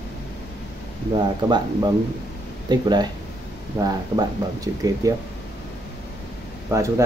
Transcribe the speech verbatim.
và các bạn bấm tích vào đây và các bạn bấm chữ kế tiếp và chúng ta